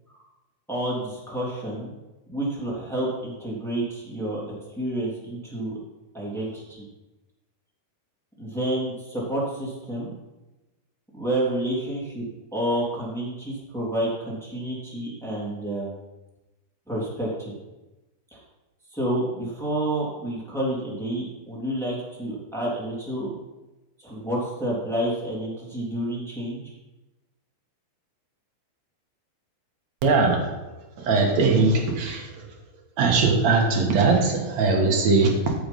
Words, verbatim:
or discussion which will help integrate your experience into identity. Then support system where relationship or communities provide continuity and uh, perspective. So before we call it a day, would you like to add a little to what stabilize identity during change? Yeah, I think I should add to that. I will say